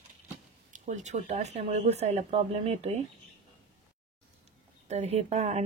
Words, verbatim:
Hole छोटा असल्यामुळे घुसायला problem येतोय. तर हे पहा,